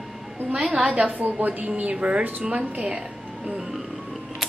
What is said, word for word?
lumayan lah, ada full body mirror, cuman kayak hmm,